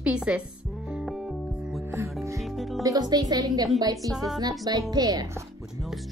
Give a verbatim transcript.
pieces. Because they're selling them by pieces, not by pair.